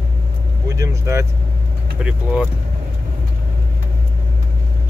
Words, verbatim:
Будем ждать приплод.